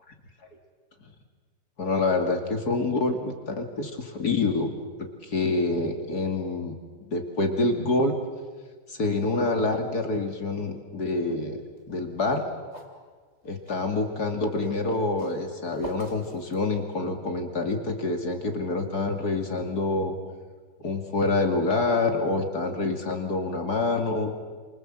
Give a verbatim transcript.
Bueno, la verdad es que fue un gol bastante sufrido, porque en, después del gol se vino una larga revisión de, del V A R. Estaban buscando primero, eh, había una confusión en, con los comentaristas que decían que primero estaban revisando un fuera de lugar o estaban revisando una mano.